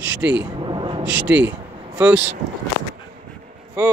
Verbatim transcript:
Steh. Steh. Fuß.